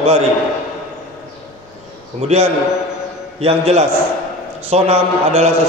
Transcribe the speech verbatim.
Bari. Kemudian yang jelas, sonam adalah